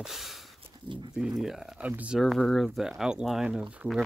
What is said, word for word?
The observer, the outline of whoever